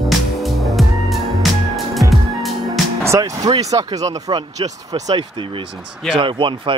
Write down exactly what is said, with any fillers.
So it's three suckers on the front just for safety reasons. Yeah. So if one fails.